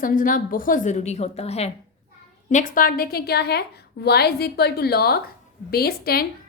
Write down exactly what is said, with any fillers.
समझना बहुत ज़रूरी होता है। नेक्स्ट पार्ट देखें क्या है, y is equal to log base ten